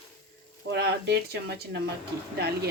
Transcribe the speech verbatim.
और डेढ़ चम्मच नमक की डालिए।